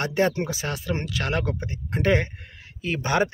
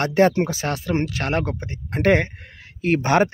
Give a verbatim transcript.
ఆధ్యాత్మిక శాస్త్రం చాలా గొప్పది. అంటే ఈ భారత